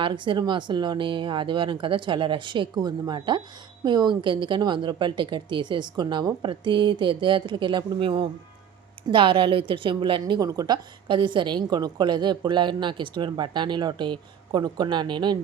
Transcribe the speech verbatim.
మార్గశిర మాసంలోనే ఆదివారం కదా, చాలా రష్ ఎక్కువ ఉందన్నమాట. మేము ఇంకెందుకని వంద రూపాయల టికెట్ తీసేసుకున్నాము. ప్రతి తీర్థయాత్రలకు వెళ్ళినప్పుడు మేము దారాలు, ఇత్తడి చెంబులు అన్నీ కొనుక్కుంటాం. అది సరే ఏం కొనుక్కోలేదు. ఎప్పుడులాగా నాకు ఇష్టమైన బఠానీలు ఒకటి కొనుక్కున్నాను నేను.